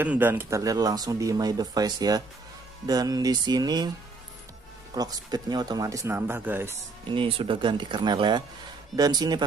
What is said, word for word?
dan kita lihat langsung di My Device ya. Dan di sini clock speednya otomatis nambah guys. Ini sudah ganti kernel ya. Dan sini